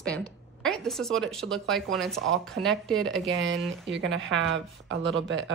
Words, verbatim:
band. All right, this is what it should look like when it's all connected. Again, you're gonna have a little bit of